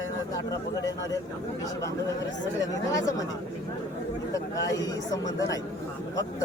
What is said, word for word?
अठरा पगड येणारे बांधव येणारे सगळ्यांना माझं म्हणे काही संबंध नाही. फक्त